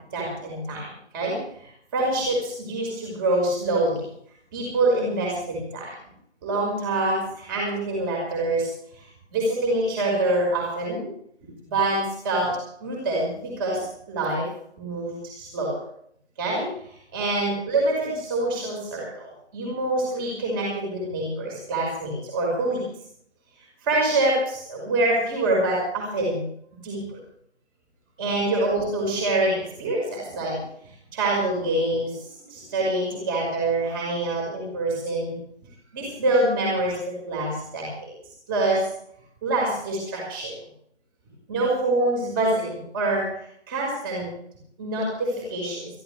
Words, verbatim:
depth and time, okay? Friendships used to grow slowly. People invested time. Long talks, handwritten letters, visiting each other often. Bonds felt rooted because life moved slow, okay? And limited social circle. You mostly connected with neighbors, classmates, or colleagues. Friendships were fewer but often deeper. And you're also sharing experiences like childhood games, studying together, hanging out in person. These build memories that last decades, plus less distraction. No phones buzzing or constant notifications